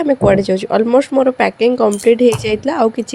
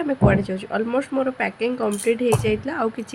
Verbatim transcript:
आमे कुआडे जाउछु almost more packing complete हो जाइतला आउ किछि